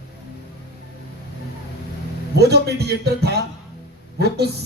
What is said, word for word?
वो जो मीडिएटर था वो कुछ